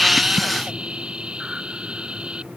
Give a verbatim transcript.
(no speech)